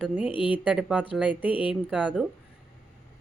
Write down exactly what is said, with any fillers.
ఉంటుంది. ఈ ఇత్తడి పాత్రలు అయితే ఏం కాదు.